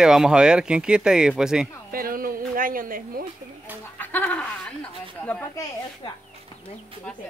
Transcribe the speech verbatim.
Vamos a ver quién quita y pues sí. Pero un, un año no es mucho. ¿No? No, porque, o sea, no es, dice,